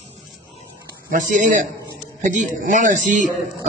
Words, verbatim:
Masih ingat Haji mana si